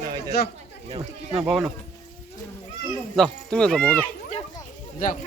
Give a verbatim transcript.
যাও না বাবা, না যাও, তুমিও যাও বাবা, যাও যাও।